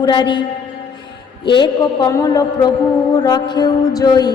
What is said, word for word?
মুরারি, এক কমল প্রভু রখেউ জয়ী।